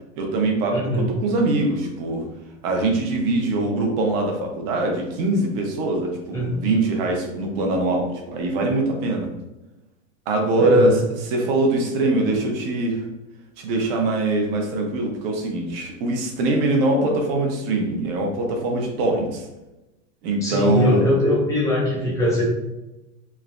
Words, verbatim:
Eu também pago porque eu tô com os amigos, tipo, a gente divide o grupão lá da faculdade, quinze pessoas, é, tipo, vinte reais no plano anual, tipo, aí vale muito a pena. Agora, você falou do streaming, deixa eu te, te deixar mais, mais tranquilo, porque é o seguinte, o streaming ele não é uma plataforma de streaming, é uma plataforma de torrents. Sim, eu, Então, eu, eu vi lá que fica.